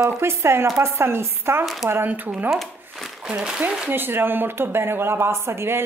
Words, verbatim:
Uh, questa è una pasta mista quarantuno, eccola qui. Noi ci troviamo molto bene con la pasta di velle